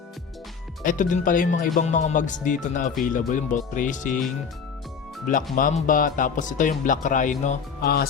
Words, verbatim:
Ito din pala yung mga ibang mga mugs dito na available, yung Bolt Racing, Black Mamba, tapos ito yung Black Rhino. Uh,